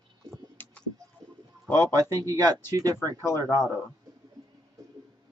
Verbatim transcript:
Well, I think you got two different colored auto.